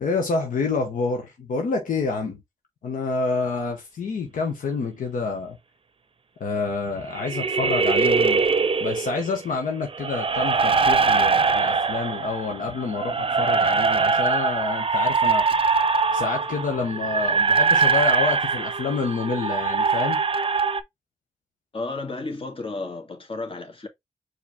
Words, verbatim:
ايه يا صاحبي، ايه الاخبار؟ بقول لك ايه يا عم. انا في كام فيلم كده. آه عايز اتفرج عليهم. بس عايز اسمع منك كده كام ترشيح ل- لافلام الاول قبل ما اروح اتفرج عليهم، عشان أنا انت عارف انا ساعات كده لما بحبش اضيع وقتي في الافلام المملة، يعني فاهم. اه انا بقالي فتره بتفرج على افلام